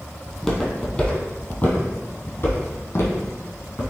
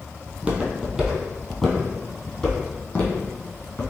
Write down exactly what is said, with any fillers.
(no speech)